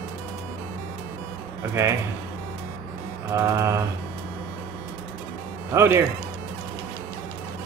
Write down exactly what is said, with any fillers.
Okay. Uh. Oh dear.